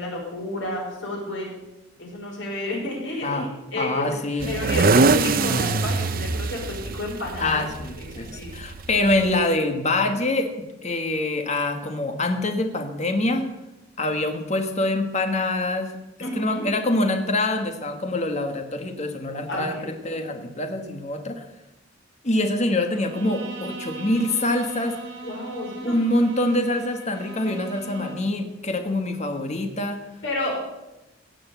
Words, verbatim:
la locura, Subway, eso no se ve. Ah, eh, ah sí. Pero en el puestico de empanadas. Ah, sí, sí, sí. Pero en la del Valle, eh, ah, como antes de pandemia, había un puesto de empanadas. Es que no, era como una entrada donde estaban como los laboratorios y todo eso, no la entrada ah, frente de Jardín Plaza, sino otra. Y esa señora tenía como ocho mil salsas, wow, un montón de salsas tan ricas. Había una salsa maní, que era como mi favorita. Pero